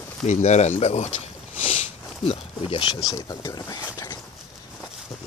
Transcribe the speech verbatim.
minden rendben volt. Na, ügyesen szépen körbeértek.